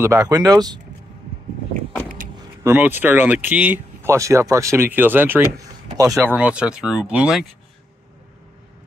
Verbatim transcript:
The back windows. Remote start on the key, plus you have proximity keyless entry, plus you have remote start through BlueLink.